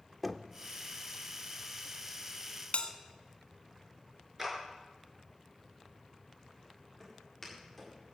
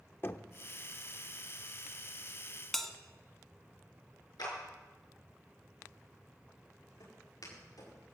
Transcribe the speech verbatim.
(no speech)